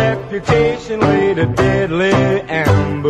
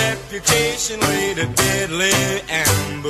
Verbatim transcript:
Reputation laid a deadly amber.